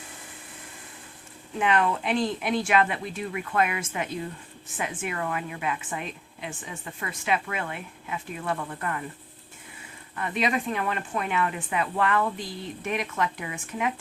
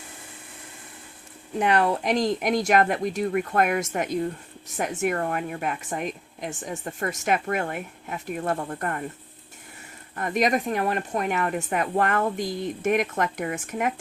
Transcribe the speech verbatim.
Now, any any job that we do requires that you set zero on your back sight as, as the first step, really, after you level the gun. Uh, the other thing I want to point out is that while the data collector is connected